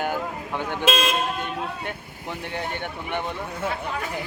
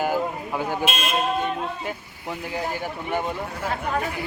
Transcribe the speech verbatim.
হাফেজ সাহেবকে তুলতে এই মুহূর্তে কোন জায়গায় যেটা তোমরা বলো।